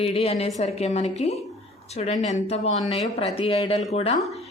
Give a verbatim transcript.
Ready అనేసరికి మనకి చూడండి ఎంత బాగున్నాయో. ప్రతి ఐడల్ కూడా